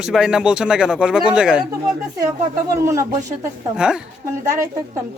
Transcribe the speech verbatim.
বাড়ির নাম বলছেন না কেন? কসবা কোন জায়গায়? হ্যাঁ, মানে দাঁড়াই থাকতাম।